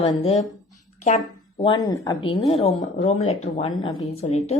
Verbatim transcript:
வந்து gap one அப்படின்னு Rome Rome letter one அப்படின்னு சொல்லிட்டு